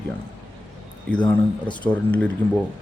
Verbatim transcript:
ഇതാണ് റെസ്റ്റോറൻറ്റിലിരിക്കുമ്പോൾ